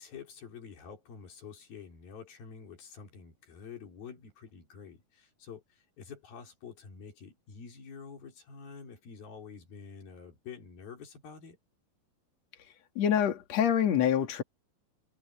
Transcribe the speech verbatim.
tips to really help them associate nail trimming with something good would be pretty great. So, is it possible to make it easier over time if he's always been a bit nervous about it? You know, pairing nail